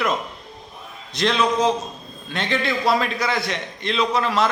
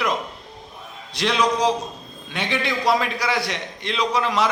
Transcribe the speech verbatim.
જે લોકો negative comment કરે છે એ લોકોને મારે